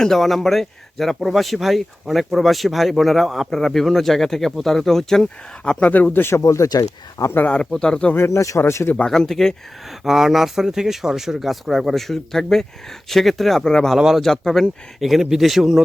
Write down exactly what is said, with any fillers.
দেওয়া নাম্বারে যারা প্রবাসী ভাই, অনেক প্রবাসী ভাই বোনেরা আপনারা বিভিন্ন জায়গা থেকে প্রতারিত হচ্ছেন, আপনাদের উদ্দেশ্যে বলতে চাই আপনারা আর প্রতারিত হবেন না। সরাসরি বাগান থেকে, নার্সারি থেকে সরাসরি গাছ ক্রয় করার সুযোগ থাকবে। সেক্ষেত্রে আপনারা ভালো ভালো জাত পাবেন। এখানে বিদেশি উন্নত